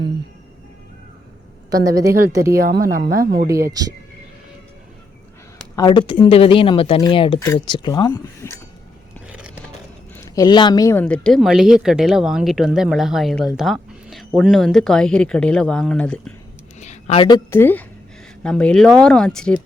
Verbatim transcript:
இப்போ அந்த விதைகள் தெரியாமல் நம்ம மூடியாச்சு. அடுத்து இந்த விதையை நம்ம தனியாக எடுத்து வச்சுக்கலாம். எல்லாமே வந்துட்டு மளிகை கடையில் வாங்கிட்டு வந்த மிளகாய்கள் தான். ஒன்று வந்து காய்கறி கடையில் வாங்கினது. அடுத்து நம்ம எல்லோரும் ஆச்சரிய